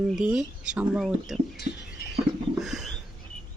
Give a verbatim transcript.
হিন্দি সম্ভবত।